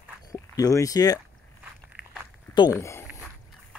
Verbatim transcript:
有一些动物。